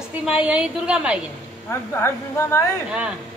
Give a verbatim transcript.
माई यही दुर्गा माई है। दुर्गा माई हाँ।